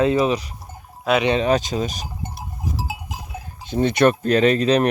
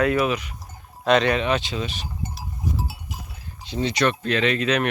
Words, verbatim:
İyi olur. Her yer açılır. Şimdi çok bir yere gidemiyorum.